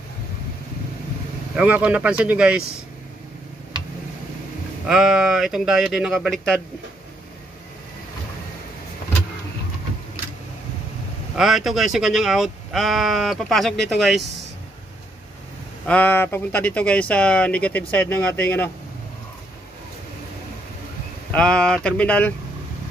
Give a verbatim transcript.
Yung nga kung napansin nyo guys, uh, itong diode din nakabaliktad. Ah, uh, ito guys yung kanyang out. Uh, papasok dito guys. Uh, papunta dito guys sa negative side ng ating ano, uh, terminal.